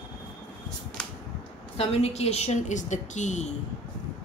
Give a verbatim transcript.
Communication is the key.